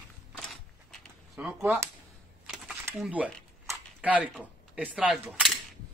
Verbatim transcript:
Sono qua, un due, carico, estraggo,